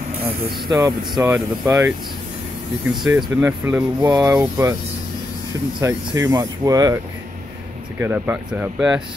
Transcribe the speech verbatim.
That's the starboard side of the boat. You can see it's been left for a little while, but shouldn't take too much work to get her back to her best.